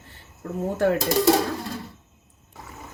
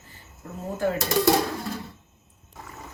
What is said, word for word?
ఇప్పుడు మూత పెట్టేస్తాను.